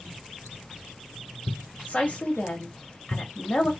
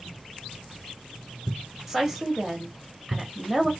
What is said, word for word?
Precisely then, and at no